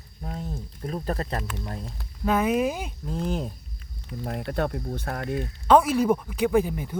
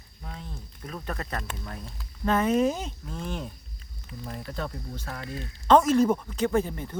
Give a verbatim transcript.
ไม่เป็นรูปจักรจันทร์เห็นไหมไหนนี่เห็นไหมก็จะเอาไปบูชาดิเอาอีลีบอกเก็บไว้ทำไมเธ